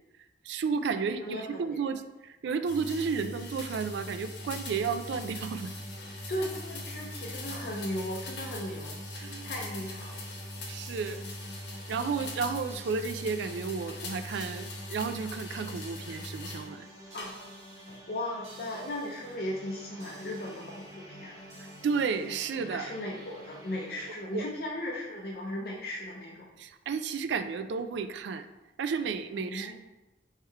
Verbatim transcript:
是我感觉有些动作，有些动作真的是人能做出来的吗？感觉关节要断掉了。对，他身体真的很牛，真的很牛，太厉害了。是，然后然后除了这些，感觉我我还看，然后就是看看恐怖片，实不相瞒。哇塞，那你是不是也挺喜欢日本的恐怖片？对，是的。是美国的美式，你是偏日式的那种，还是美式的那种？哎，其实感觉都会看，但是美美式，